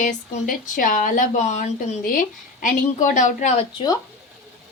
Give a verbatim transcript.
వేసుకుంటే చాలా బాగుంటుంది. అండ్ ఇంకో డౌట్ రావచ్చు,